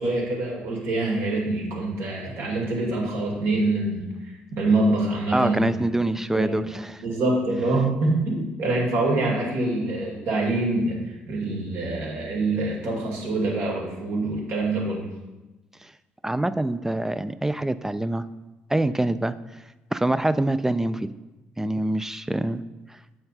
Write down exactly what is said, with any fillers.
شوية كده قلت يعني يا ريتني كنت اتعلمت ليه طبخة أو اتنين من من المطبخ اه عامة. كان هيسندوني شوية دول. بالظبط اللي هو كانوا هينفعوني على أكل التعيين، ال- الطبخة السوداء بقى والفول والكلام ده كله. عامة انت يعني اي حاجة تتعلمها ايا كانت بقى في مرحلة ما هتلاقي ان هي مفيدة. يعني مش